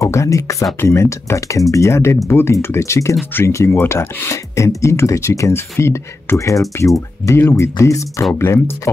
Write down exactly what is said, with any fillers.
organic supplement that can be added both into the chicken's drinking water and into the chicken's feed to help you deal with these problems